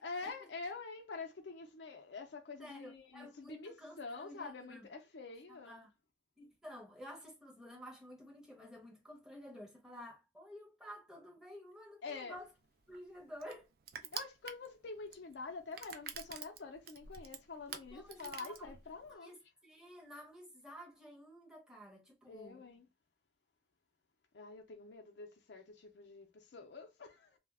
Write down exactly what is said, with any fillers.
É, eu, hein? Parece que tem esse, essa coisa Sério, de é submissão, sabe? É, muito, é feio. Ah, então, eu assisto os doramas, eu acho muito bonitinho, mas é muito constrangedor. Você fala, oi, opa, tudo bem? Mano, que é. negócio constrangedor. Eu acho que quando você tem uma intimidade, até vai numa pessoa aleatória que você nem conhece falando isso, você fala, ai, sai pra lá. Conhecer na amizade ainda, cara. Tipo. Eu, hein? Ai, eu tenho medo desse certo tipo de pessoas.